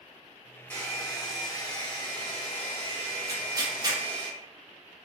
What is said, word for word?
(no speech)